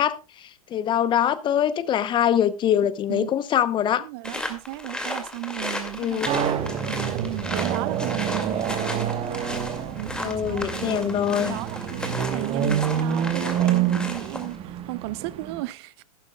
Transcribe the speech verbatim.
khách. Thì đâu đó tới chắc là hai giờ chiều là chị nghĩ cũng xong rồi đó. Đúng rồi đó, chính xác rồi, đó là xong rồi. Ừ. Đó là ừ, nhẹ nhàng rồi. Đó là không còn sức nữa rồi.